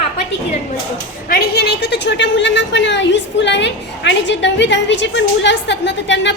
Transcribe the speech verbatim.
पापाती किरण बोलते. आणि हे नाही का तर छोट्या मुलांना पण युजफुल आहे आणि जे दहावी दहावीचे पण मुलं असतात ना तर त्यांना